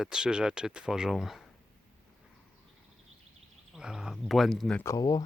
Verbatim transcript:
Te trzy rzeczy tworzą błędne koło.